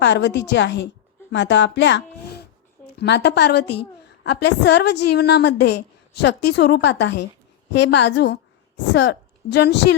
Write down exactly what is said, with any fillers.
पार्वतीची आहे. माता आपल्या माता पार्वती आपल्या सर्व जीवनामध्ये शक्ती स्वरूपात आहे. हे बाजू सर्जनशील